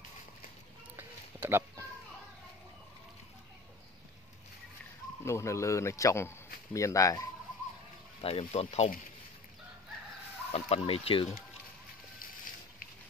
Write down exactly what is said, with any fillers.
đập nô nó lơ nó trong miền đài tại vì toàn thông phần phần mê trường